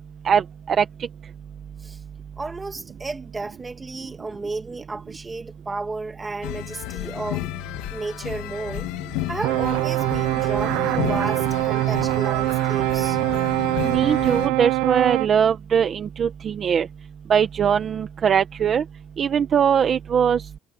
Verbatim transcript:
Er- erratic. Almost, it definitely uh, made me appreciate the power and majesty of nature more. I have always been drawn to the vast, untouched landscapes. Me too. That's why I loved uh, Into Thin Air by John Krakauer, even though it was